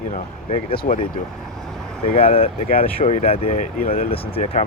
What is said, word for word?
You know, they, that's what they do. They gotta, they gotta show you that they, you know, they listen to your conversation.